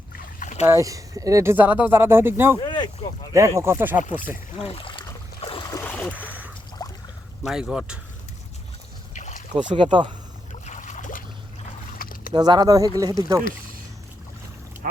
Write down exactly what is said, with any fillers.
একটু যারা দাও যারা দেখো দিক নাও দেখো কত সাপ পড়ছে মাই গড কচুকে তো যারা দাও সেই গেলে দিক দাও